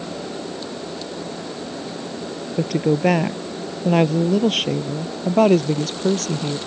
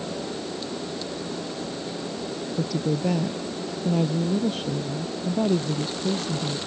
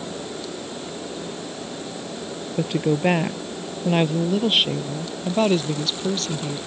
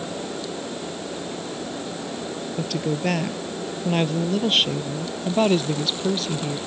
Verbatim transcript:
But to go back, when I was a little shaver, about as big as Percy here,